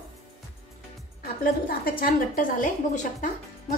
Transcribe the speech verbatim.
आपलं दूध आता छान घट्ट झालंय, बघू शकता.